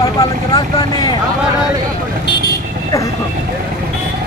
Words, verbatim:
పరిపాలించిన రాష్ట్రాన్ని